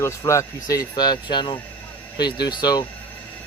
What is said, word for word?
What's Flat P C eighty-five channel, please do so.